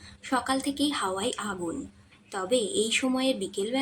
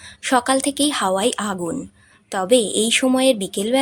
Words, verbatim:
সকাল থেকেই হাওয়ায় আগুন, তবে এই সময়ের বিকেলবেলা